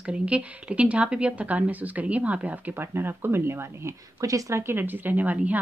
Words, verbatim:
करेंगे, लेकिन जहाँ पे भी आप थकान महसूस करेंगे वहाँ पे आपके पार्टनर आपको मिलने वाले हैं। कुछ इस तरह की एनर्जीज रहने वाली हैं